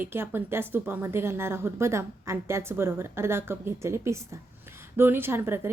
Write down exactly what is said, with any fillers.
की आपण त्याच तुपामध्ये घालणार आहोत बदाम आणि त्याचबरोबर अर्धा कप घेतलेले पिस्ता. दोन्ही छान प्रकारे